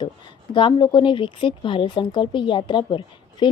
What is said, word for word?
હતો. ગામ લોકોને વિકસિત ભારત સંકલ્પ યાત્રા પર